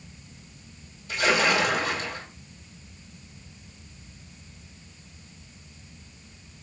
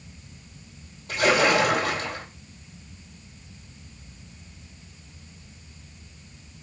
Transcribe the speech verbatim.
(no speech)